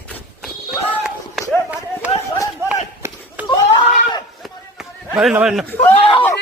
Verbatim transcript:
মারেন না মারেন না